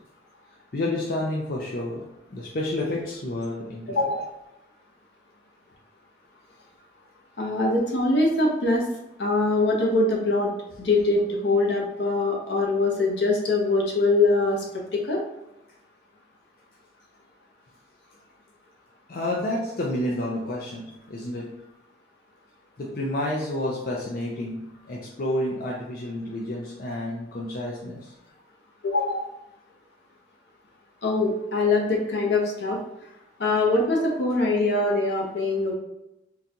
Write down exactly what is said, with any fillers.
Visual stunning for sure. The special effects were incredible. Uh, that's always a plus. Uh, what about the plot? Did it hold up, uh, or was it just a virtual uh, spectacle? Uh, that's the million dollar question, isn't it? The premise was fascinating, exploring artificial intelligence and consciousness. Oh, I love that kind of stuff. Uh, what was the core idea they are playing with?